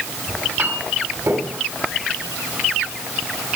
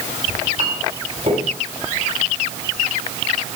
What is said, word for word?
(no speech)